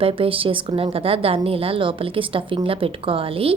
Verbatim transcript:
Paste చేసుకున్నాం కదా, దాన్ని ఇలా లోపలికి స్టఫింగ్లా పెట్టుకోవాలి.